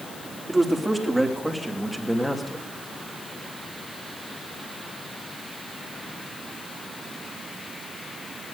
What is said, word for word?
It was the first direct question which had been asked her.